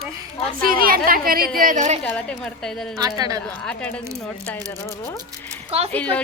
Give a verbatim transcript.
ಸಿರಿ ಅಂತ ಕರೀತಿದ್ದಾರೆ. ಗಲಾಟೆ ಮಾಡ್ತಾ ಇದ್ದಾರೆ, ಆಟ ಆಡೋದು ಆಟ ಆಡೋದು ನೋಡ್ತಾ ಇದ್ದಾರೆ ಅವರು. ಕಾಫಿ